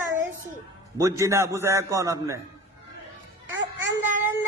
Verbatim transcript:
বুঝছি না, বুঝায় কোন আপনি।